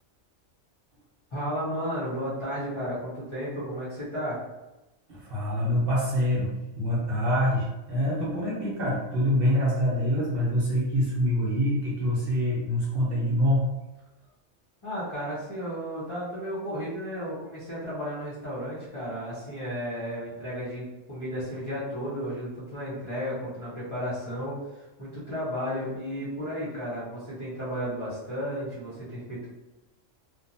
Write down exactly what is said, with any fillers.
Fala, mano. Boa tarde, cara. Quanto tempo? Como é que você tá? Fala, meu parceiro. Boa tarde. É, eu tô por aqui, cara. Tudo bem, graças a Deus, mas você que sumiu aí, o que que você nos conta aí de bom? Ah, cara, assim, eu tá, tô meio corrido, né? Eu comecei a trabalhar no restaurante, cara. Assim, é entrega de comida assim o dia todo. Eu ajudo tanto na entrega quanto na preparação. Muito trabalho. E por aí, cara, você tem trabalhado bastante? Você tem feito.